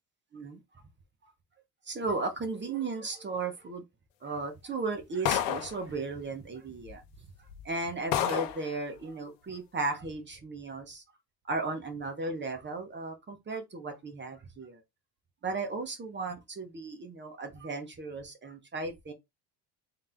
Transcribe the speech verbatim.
Mhm. So, a convenience store food uh, tour is also a brilliant idea. And I've heard their, you know, pre-packaged meals are on another level uh, compared to what we have here. But I also want to be, you know, adventurous and try things